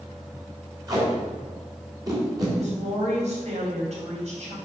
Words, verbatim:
His glorious failure to reach